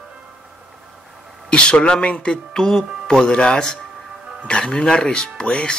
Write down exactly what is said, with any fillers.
Y solamente tú podrás darme una respuesta.